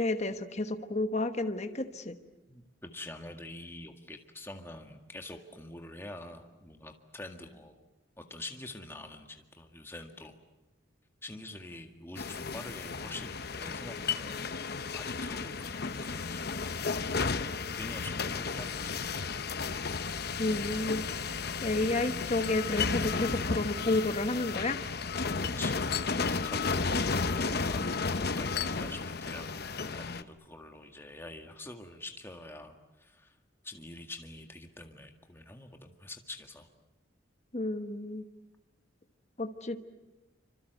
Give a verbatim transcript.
에 대해서 계속 공부하겠네, 그치? 그치. 아무래도 이 업계 특성상 계속 공부를 해야 뭔가 트렌드 뭐 어떤 신기술이 나오는지 또 요새는 또 신기술이 우후죽순 빠르게 훨씬 생각보다 많이 들어오고 있으니까 유행할 수밖에 없는 것 같아. 음, 에이아이 쪽에 대해서도 계속 그런 공부를 하는 거야? 그치. 에이아이 전공이라 아무래도 그걸로 이제 에이아이 학습을 시켜야 진- 일이 진행이 되기 때문에 고민을 한 거거든, 회사 측에서. 음, 어찌